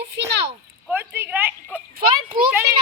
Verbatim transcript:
Final. Quando tu igrar... Foi pro final.